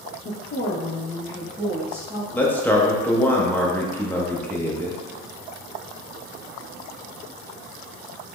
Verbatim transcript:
Let's start with the one, Marvriki Mavrikeyabit.